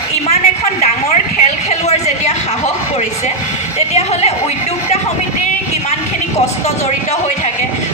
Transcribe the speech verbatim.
ইমান এখন ডাঙৰ খেল খেলুৱাৰ যেতিয়া সাহস কৰিছে তেতিয়াহ'লে উদ্যোক্তা সমিতিৰ কিমানখিনি কষ্ট জড়িত হৈ থাকে